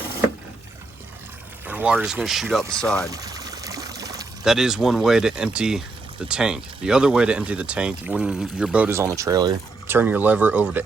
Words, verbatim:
and water is going to shoot out the side. That is one way to empty the tank. The other way to empty the tank, when your boat is on the trailer, turn your lever over to